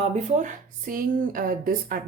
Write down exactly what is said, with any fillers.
Uh, before seeing uh, this at